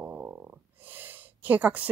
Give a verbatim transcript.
計画す